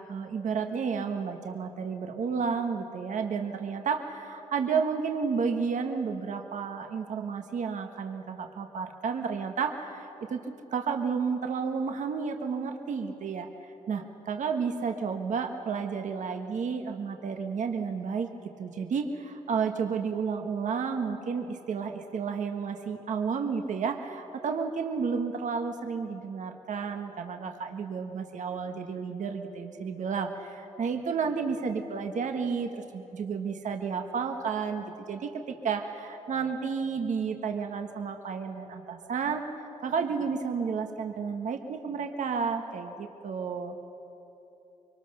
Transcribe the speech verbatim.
eee, ibaratnya ya membaca materi berulang gitu ya dan ternyata ada mungkin bagian beberapa informasi yang akan Kakak paparkan ternyata itu tuh Kakak belum terlalu memahami atau mengerti gitu ya. Nah, Kakak bisa coba pelajari lagi, eee, materinya dengan baik gitu. Jadi, eee, coba diulang-ulang mungkin istilah-istilah yang masih awam gitu ya, atau mungkin belum terlalu sering didengarkan karena Kakak juga masih awal jadi leader gitu ya bisa dibilang. Nah itu nanti bisa dipelajari, terus juga bisa dihafalkan gitu. Jadi ketika nanti ditanyakan sama klien dan atasan, Kakak juga bisa menjelaskan dengan baik nih ke mereka, kayak gitu.